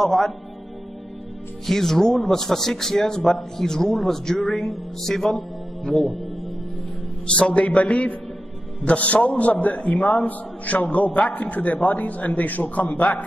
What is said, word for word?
his rule was for six years, but his rule was during civil war. So they believe the souls of the Imams shall go back into their bodies and they shall come back